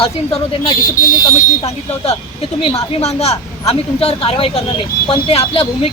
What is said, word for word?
असीम तरोदेंना disciplinary कमिटीने सांगितलं होतं की तुम्ही माफी मागा, आम्ही तुमच्यावर कारवाई करणार नाही, पण ते आपल्या भूमिकेत